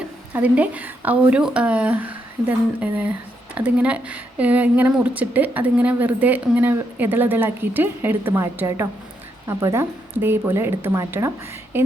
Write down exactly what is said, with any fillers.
അതിൻ്റെ ആ ഒരു ഇത് അതിങ്ങനെ ഇങ്ങനെ മുറിച്ചിട്ട് അതിങ്ങനെ വെറുതെ ഇങ്ങനെ ഇതളിതളാക്കിയിട്ട് എടുത്ത് മാറ്റുക കേട്ടോ. അപ്പോൾ ഇതാ ഇതേപോലെ എടുത്ത് മാറ്റണം.